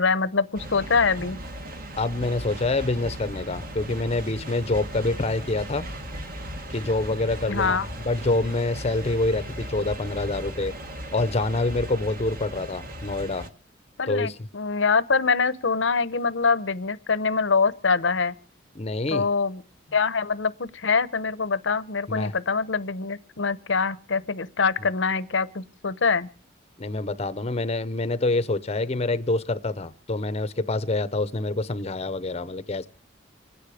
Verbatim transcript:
रहा है, मतलब कुछ सोचा है अभी? अब मैंने सोचा है बिजनेस करने का, क्योंकि मैंने बीच में जॉब का भी ट्राई किया था कि जॉब वगैरह कर लूँगा। हाँ। बट जॉब में सैलरी वही रहती थी, चौदह पंद्रह हज़ार रुपये, और जाना भी मेरे को बहुत दूर पड़ रहा था, नोएडा। पर तो इस नहीं यार, पर मैंने सुना है कि मतलब बिजनेस करने में लॉस ज्यादा है। नहीं, तो क्या है, मतलब कुछ है ऐसा, मेरे को बता, मेरे को नहीं मैं पता मतलब बिजनेस में क्या, कैसे स्टार्ट करना है, क्या कुछ सोचा है? नहीं मैं बताता हूँ ना, मैंने मैंने तो ये सोचा है कि मेरा एक दोस्त करता था, तो मैंने उसके पास गया था, उसने मेरे को समझाया वगैरह, मतलब क्या